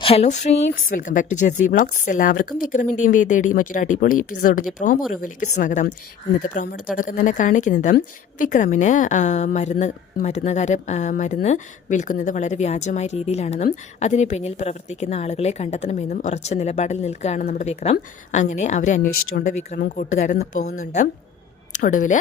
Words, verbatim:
Hello friends, welcome back to Jessy vlogs. എല്ലാവർക്കും വിക്രമിൻ്റെയും വേദയുടെയും മറ്റൊരു അടിപൊളി എപ്പിസോഡിൻ്റെ പ്രോമോ റിവ്യൂവിലേക്ക് സ്വാഗതം. ഇന്നത്തെ പ്രോമോയുടെ തുടക്കം തന്നെ കാണിക്കുന്നത് വിക്രമിന് മരുന്ന് മരുന്നുകാരെ മരുന്ന് വിൽക്കുന്നത് വളരെ വ്യാജമായ രീതിയിലാണെന്നും അതിന് പിന്നിൽ പ്രവർത്തിക്കുന്ന ആളുകളെ കണ്ടെത്തണമെന്നും ഉറച്ച നിലപാടിൽ നിൽക്കുകയാണ് നമ്മുടെ വിക്രം. അങ്ങനെ അവരെ അന്വേഷിച്ചുകൊണ്ട് വിക്രമും കൂട്ടുകാരും പോകുന്നുണ്ട്. ഒടുവിൽ